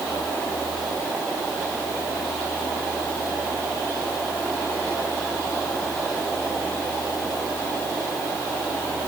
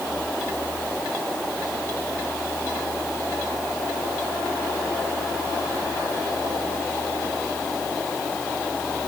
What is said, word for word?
(no speech)